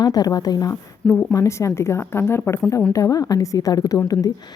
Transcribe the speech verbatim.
ఆ తర్వాతైనా నువ్వు మనశ్శాంతిగా కంగారు పడకుండా ఉంటావా అని సీత అడుగుతూ ఉంటుంది.